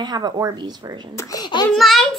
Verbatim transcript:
I have an Orbeez version. And mine's